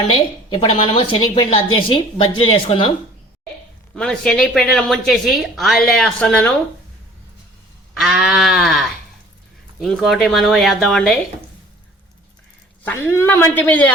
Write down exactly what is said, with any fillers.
అండి ఇప్పుడు మనము శనగపిండిలు అద్దేసి బజ్జీలు చేసుకుందాం. మనం శనగపిండిలు ముంచేసి ఆయిల్ వేస్తున్నాను. ఇంకోటి మనం వేద్దామండి, సన్న మంట మీద